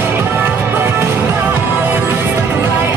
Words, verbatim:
(no speech)